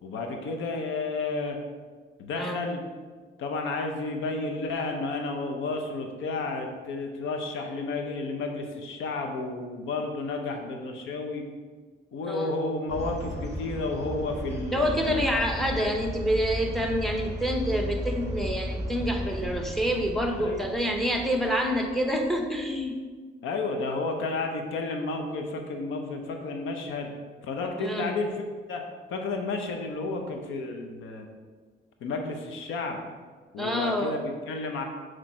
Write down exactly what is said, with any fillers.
وبعد كده آه، دخل طبعا عايز يبين لها ان انا واصل وبتاع، ترشح لمج- لمجلس الشعب، وبرضه نجح بالرشاوي اه. ومواقف كتيرة وهو في هو كده ال... بيعقدها يعني، انت بت... يعني بتنج... بتنج... يعني بتنجح بالرشاوي برضو بتاع ايوه، ده، يعني هي هتقبل عنك كده؟ ايوه، ده هو كان قاعد يتكلم موقف، فاكر الموقف، فاكر المشهد، اتفرجت انت اه. عليه الفيلم ده؟ فاكر المشهد اللي هو كان في ال... في مجلس الشعب، وبعد كده اه. بيتكلم